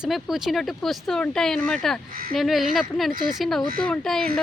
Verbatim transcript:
పూచినట్టు పూస్తూ ఉంటాయి అన్నమాట. నేను వెళ్ళినప్పుడు నన్ను చూసి నవ్వుతూ ఉంటాయండి.